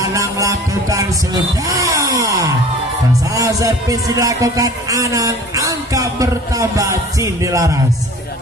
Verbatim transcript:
Anang lakukan sudah. Pasal servis dilakukan Anang, angka bertambah Cindy Laras.